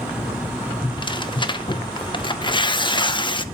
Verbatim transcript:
(no speech)